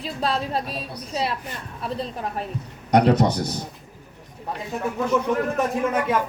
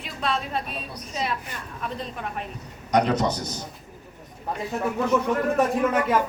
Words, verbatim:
Under process. তাদের সাথে পূর্ব শত্রুতা ছিল নাকি?